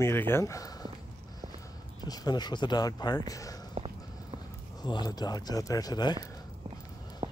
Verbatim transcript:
Meet again. Just finished with the dog park. A lot of dogs out there today.